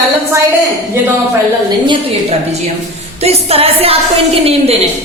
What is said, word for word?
Parallel side है, ये दोनों पैरेलल नहीं है तो ये ट्रेपेजियम। तो इस तरह से आपको इनके नेम देने